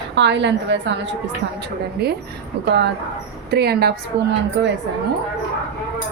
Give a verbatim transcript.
Oil ఎంత వేసానో చూపిస్తాను చూడండి. ఒక త్రీ అండ్ హాఫ్ స్పూన్ వరకు వేసాను.